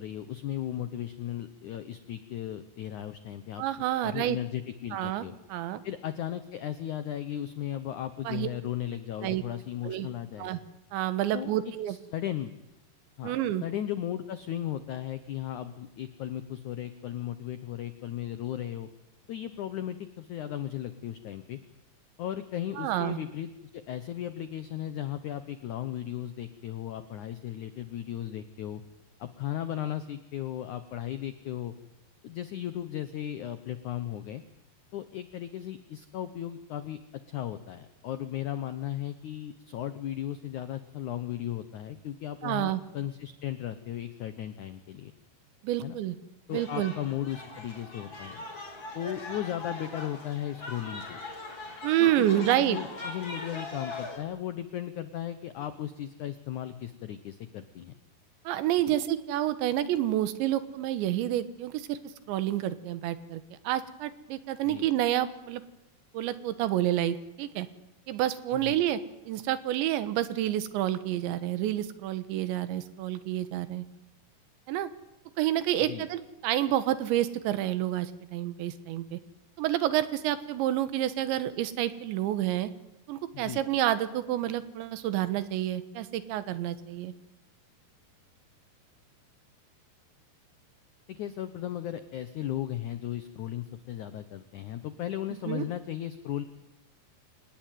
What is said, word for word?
रही है, उसमें वो मोटिवेशनल अ, स्पीच दे रहा है उस टाइम पे, आप हाँ, हाँ, काफ़ी राइट। एनर्जेटिक फ़ील हाँ, करते हो। हाँ। फिर अचानक से ऐसी याद आएगी, उसमें अब आप जो वही, है रोने लग जाओगे, वही, थोड़ा-सा बिल्कुल। इमोशनल आ हाँ, जाएगा। हाँ, मतलब तो एक होती है। सडन हाँ, हुँ, सडन जो मूड का स्विंग होता है कि हाँ, अब एक पल में खुश हो रहे, एक पल में मोटिवेट हो रहे, एक पल में रो रहे हो, तो ये प्रॉब्लमैटिक सबसे ज़्यादा मुझे लगती है उस टाइम पे। और कहीं उसके हाँ, विपरीत कुछ ऐसे भी एप्लीकेशन हैं जहाँ पे आप एक लॉन्ग वीडियोज़ देखते हो, आप पढ़ाई से रिलेटेड वीडियोज़ देखते हो, आप खाना बनाना सीखते हो, आप पढ़ाई देखते हो, तो जैसे यूट्यूब जैसे अ, प्लेटफ़ॉर्म हो गए, तो एक तरीके से इसका उपयोग काफ़ी अच्छा होता है और मेरा मानना है कि शॉर्ट वीडियो से ज़्यादा अच्छा लॉन्ग वीडियो होता है क्योंकि आप वहाँ हाँ, कंसिस्टेंट रहते हो एक सर्टेन टाइम के लिए, है ना? बिल्कुल, तो बिल्कुल। आपका मूड उसी तरीके से होता है। तो वो ज़्यादा बेटर होता है स्क्रॉलिंग से। तो उसी हुँ, तरीके राइट। सोशल मीडिया भी काम करता है, वो डिपेंड करता है कि आप उस चीज़ का इस्तेमाल किस तरीके से करती हैं। हाँ, नहीं जैसे क्या होता है ना कि मोस्टली लोग तो मैं यही देखती हूँ कि सिर्फ़ स्क्रॉलिंग करते हैं बैठ कर के। आज का एक कहते नहीं जी। कि नया मतलब बोला तोता बोले लाइक, ठीक है? कि बस फ़ोन ले जी, लिए, इंस्टा खोल लिए, बस रील स्क्रॉल किए जा रहे हैं, रील स्क्रॉल किए जा रहे हैं, स्क्रॉल किए जा रहे हैं। है ना? तो कहीं न कहीं एक जी, कहते हैं टाइम बहुत वेस्ट कर रहे हैं लोग आज के टाइम पे, इस टाइम पे। तो मतलब अगर जैसे आपसे बोलूँ कि जैसे अगर इस टाइप के लोग हैं, तो उनको कैसे जी। अपनी आदतों को मतलब थोड़ा सुधारना चाहिए? कैसे क्या करना चाहिए? देखिए, सर्वप्रथम अगर ऐसे लोग हैं जो स्क्रॉलिंग सबसे ज़्यादा करते हैं, तो पहले उन्हें हुँ, समझना चाहिए स्क्रॉल